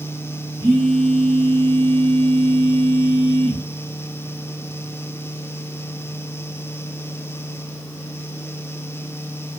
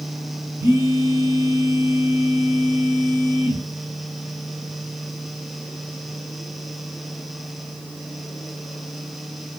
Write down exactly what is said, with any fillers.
(no speech)